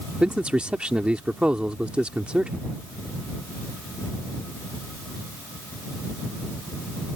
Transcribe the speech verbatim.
Vincent's reception of these proposals was disconcerting.